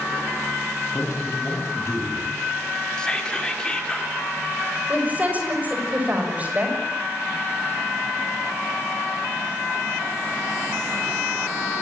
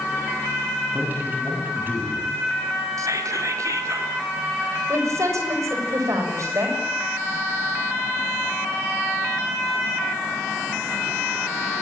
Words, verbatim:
Feito em equipa. With sentiments of profound respect.